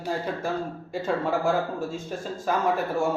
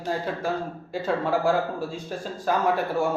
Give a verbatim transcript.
હેઠળ ત્રણ હેઠળ મારા બાળકનું રજીસ્ટ્રેશન શા માટે કરવામાં